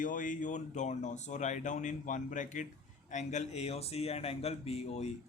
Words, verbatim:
B O E you don't know, so write down in one bracket angle A O C and angle B O E.